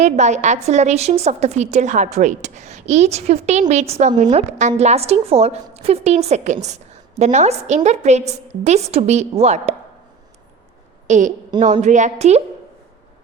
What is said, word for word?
by accelerations of the fetal heart rate, each fifteen beats per minute and lasting for fifteen seconds. The nurse interprets this to be what? A. Non-reactive,